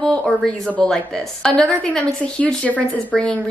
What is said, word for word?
or reusable like this. Another thing that makes a huge difference is bringing